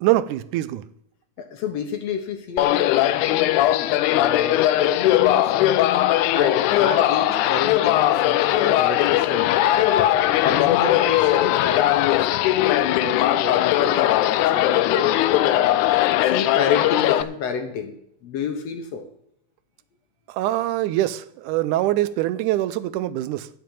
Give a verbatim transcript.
No, no, please, please go. So basically, if we see Leibniz Ausstellung, Anwender führbar, führbar Amerigo, führbar, führbar, führbar gewinnen, führbar gewinnen von Amerigo, dann Skillman mit Marshall Förster, was knappe, das ist viel so der Entscheidung. Parenting, do you feel so? Uh, yes, uh, nowadays parenting has also become a business.